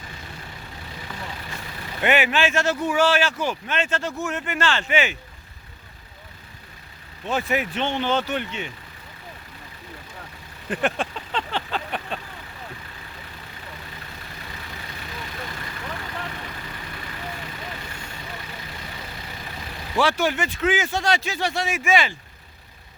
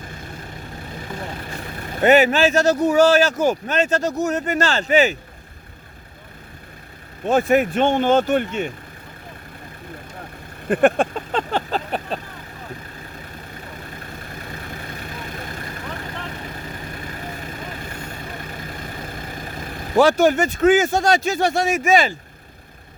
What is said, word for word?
Ej, Mlejca do góry, o Jakub, Mlejca do góry, penalt, ej! Oj, se i gjonë o tulki. O atul, veç kryes ata qisma sa ne i del.